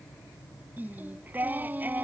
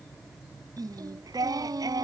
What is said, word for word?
Mm, Pe-